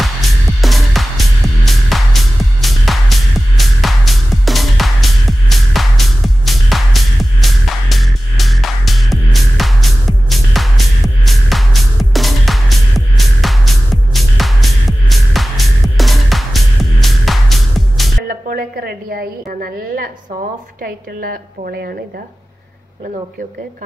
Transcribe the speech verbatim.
വെള്ളപ്പോളയൊക്കെ റെഡിയായി. നല്ല സോഫ്റ്റ് ആയിട്ടുള്ള പോളയാണ് ഇതാ. നിങ്ങൾ നോക്കി നോക്ക്.